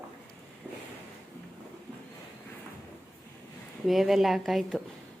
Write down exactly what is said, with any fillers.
ಮೇವೆಲ್ಲ ಹಾಕಾಯಿತು.